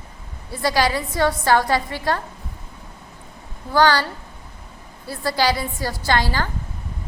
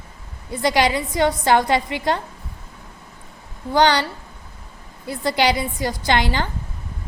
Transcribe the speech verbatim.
is the currency of South Africa. One is the currency of China.